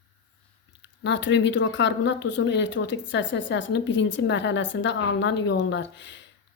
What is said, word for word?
Natrium hidrokarbonat tuzun elektrolik dissosiasiyasının birinci mərhələsində alınan ionlar.